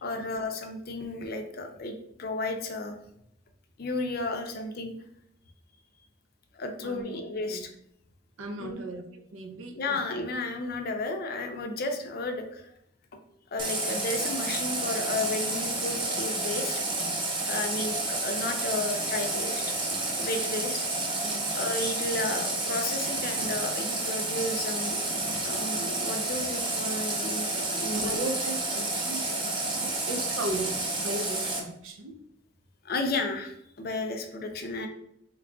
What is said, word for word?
or uh, something like uh, it provides uh, urea or something uh, through Um, e-waste. I'm not aware of it. Maybe if Yeah, even I am not aware. I have just heard uh, like uh, there is a machine for uh, weighing food e-waste. I mean, uh, not uh, child waste, wet waste. Uh, it will uh, process it and uh, it produce um, um, what do we call in English? biowaste production, it's powder, biowaste production. Uh, yeah, biogas production and